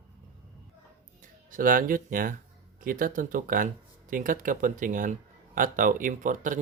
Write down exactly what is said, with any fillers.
Selanjutnya, kita tentukan tingkat kepentingan atau importernya.